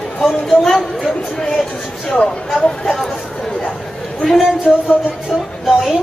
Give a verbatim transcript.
공정한 정치를 해주십시오 라고 부탁하고 싶습니다. 우리는 저소득층, 노인,